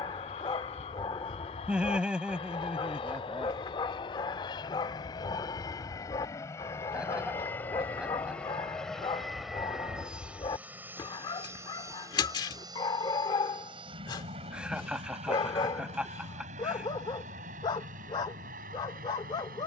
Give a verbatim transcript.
(no speech)